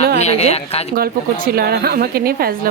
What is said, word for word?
আর গল্প করছিল আর আমাকে নিয়ে ফ্যাজলাম।